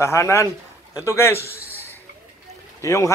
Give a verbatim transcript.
tahanan. Ito guys, yung